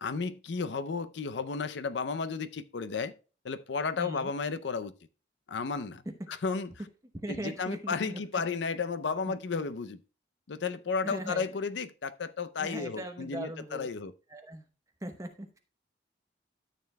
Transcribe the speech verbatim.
আমি কি হব, কি হব না সেটা বাবা-মা যদি ঠিক করে দেয়, তাহলে পড়াটাও হুম। বাবা-মায়েরই করা উচিত। আমার না। কারণ এ যেটা আমি পারি কি পারি না এটা আমার বাবা-মা কিভাবে বুঝবে? তো তাহলে পড়াটাও হ্যাঁ, হ্যাঁ। তারাই করে দিক, ডাক্তারটাও তাই হ্যাঁ, এটা হোক, আপনি দারুণ ইঞ্জিনিয়ারটা তারাই বলেছেন। হোক। হ্যাঁ।